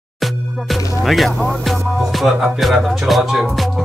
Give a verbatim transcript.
Nimaga? Muxtor operator chiroqchi